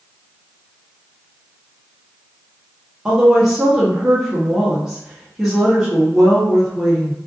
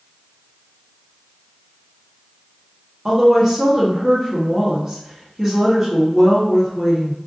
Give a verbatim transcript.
Although I seldom heard from Wallace, his letters were well worth waiting.